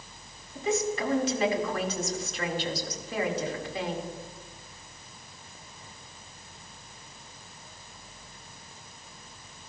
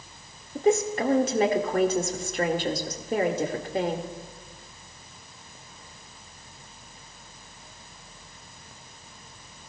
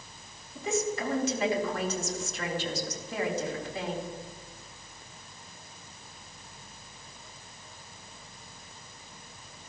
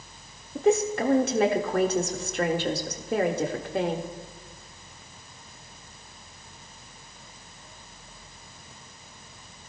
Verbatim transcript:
But this going to make acquaintance with strangers was a very different thing.